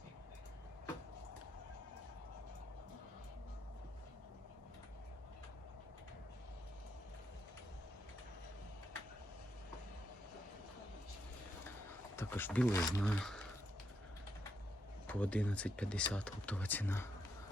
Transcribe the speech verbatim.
Також білизна по одинадцять п'ятдесят, оптова ціна.